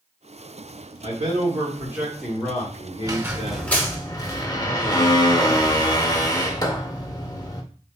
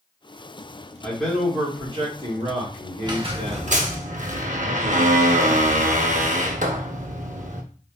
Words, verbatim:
I bent over a projecting rock and gazed down.